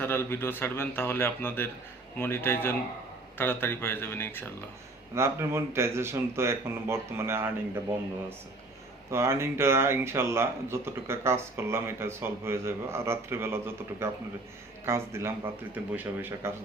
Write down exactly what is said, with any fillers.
Natural video ছাড়বেন তাহলে আপনাদের মনিটাইজেশন তাড়াতাড়ি পেয়ে যাবেন ইনশাআল্লাহ। আপনার মনিটাইজেশন তো এখন বর্তমানে আর্নিংটা বন্ধ আছে, তো আর্নিংটা ইনশাআল্লাহ যতটুকু কাজ করলাম এটা সলভ হয়ে যাবে। আর রাত্রিবেলা যতটুকু আপনার কাজ দিলাম রাত্রিতে বৈশা বৈশা কাজ